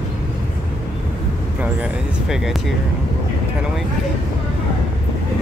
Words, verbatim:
Bro guys, this fake guy here. Kind of wink.